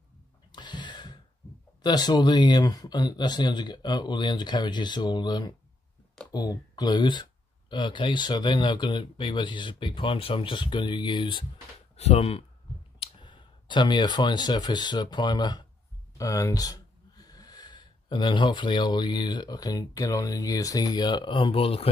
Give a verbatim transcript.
That's all the um, that's the under uh, all the undercarriages all um, all glued. Okay, so then they're going to be ready to be primed. So I'm just going to use some Tamiya fine surface uh, primer, and and then hopefully I will use I can get on and use the uh, onboard